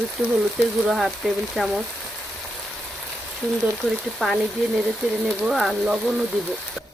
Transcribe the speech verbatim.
একটু হলুদের গুঁড়ো হাফ টেবিল চামচ, সুন্দর করে একটু পানি দিয়ে নেড়ে চেড়ে নেব আর লবণও দিব।